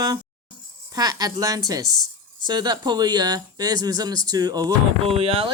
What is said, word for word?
Pat Atlantis. So that probably uh, bears resemblance to Aurora Borealis.